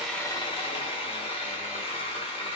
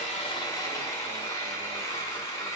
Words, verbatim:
(no speech)